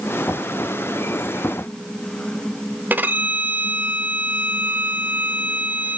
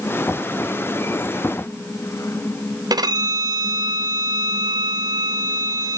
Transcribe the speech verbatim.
(no speech)